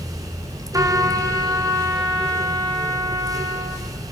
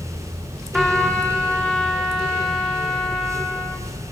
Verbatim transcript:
(no speech)